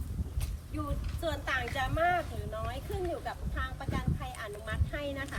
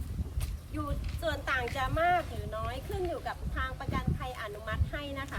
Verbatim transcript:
อยู่ส่วนต่างจะมากหรือน้อยขึ้นอยู่กับทางประกันภัยอนุมัติให้นะคะ